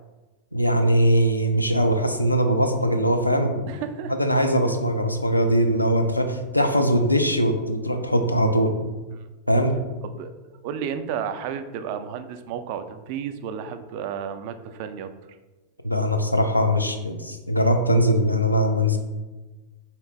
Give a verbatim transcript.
يعني مش قوي، حاسس ان انا ببصمج اللي هو فاهم. انا اللي عايزه بصمجه بصمجه دي اللي هو انت فاهم، تحفظ وتدش وت- وتروح تحط على طول، فاهم. طب قول لي، انت حابب تبقى مهندس موقع وتنفيذ ولا حابب تبقى مكتب فني اكتر؟ لا انا بصراحه مش جربت انزل يعني انا انزل